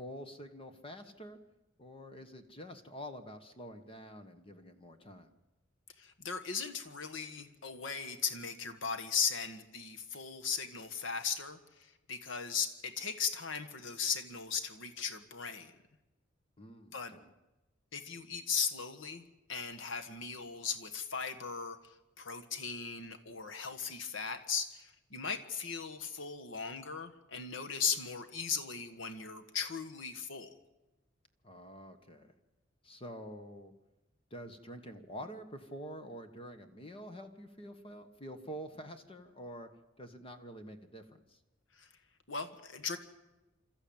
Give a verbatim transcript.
full signal faster, or is it just all about slowing down and giving it more time? There isn't really a way to make your body send the full signal faster because it takes time for those signals to reach your brain. Mm. But if you eat slowly and have meals with fiber, protein, or healthy fats, you might feel full longer and notice more easily when you're truly full. Okay. So does drinking water before or during a meal help you feel full, feel full faster, or does it not really make a difference? Well, drink